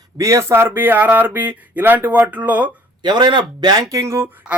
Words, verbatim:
BSRB, RRB ఇలాంటి వాటిల్లో ఎవరైనా బ్యాంకింగ్